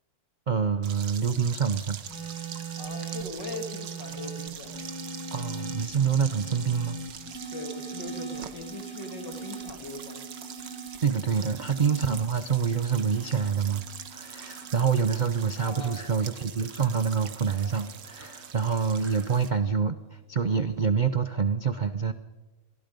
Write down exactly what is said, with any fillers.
呃，溜冰上一下。啊，对，我也挺喜欢溜冰的。哦，你是溜那种真冰吗？对，我是溜这种，平时去那个冰场溜的。对的对的，它冰场的话周围都是围起来的嘛，然后我有的时候如果刹不住车，我就直接撞到那个护栏上，然后也不会感觉就也也没有多疼，就反正